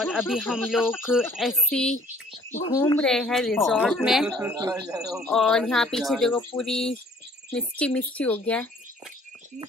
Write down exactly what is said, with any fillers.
और अभी हम लोग ऐसी घूम रहे हैं रिजॉर्ट में और यहाँ पीछे देखो पूरी मिस्टी मिस्टी हो गया है।